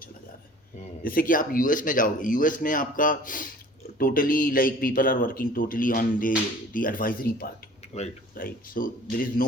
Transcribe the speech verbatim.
चला जा रहा है। जैसे कि आप यूएस में जाओगे, यूएस में आपका totally like people are working totally on the the advisory part, right right so there is no